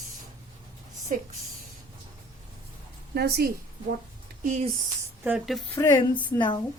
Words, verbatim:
six. Now see what is the difference now